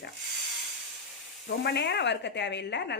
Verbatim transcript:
ரொம்ப நேரம் வறுக்க தேவையில்லை.